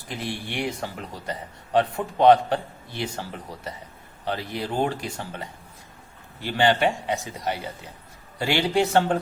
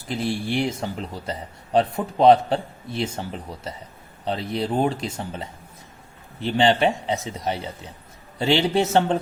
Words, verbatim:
के लिए ये सिंबल होता है, और फुटपाथ पर ये सिंबल होता है, और ये रोड के सिंबल हैं। ये मैप है, ऐसे दिखाए जाते हैं। Railway symbol